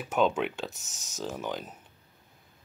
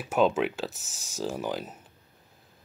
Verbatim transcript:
Power brake, that's annoying.